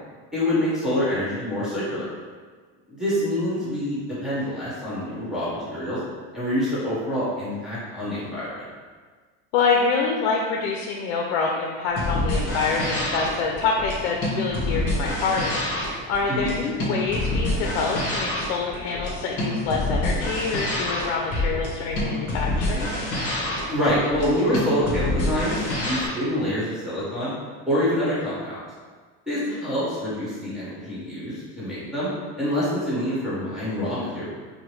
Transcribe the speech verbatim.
It would make solar energy more circular. This means we depend less on new raw materials and reduce the overall impact on the environment. Well, I really like reducing the overall impact on the environment. That's a topic that's really dear to my heart. Are there new ways being developed to make solar panels that use less energy or fewer raw materials during manufacturing? Right. Well, newer solar panel designs use thin layers of silicon or even other compounds. This helps reduce the energy used to make them and lessens the need for mined raw materials.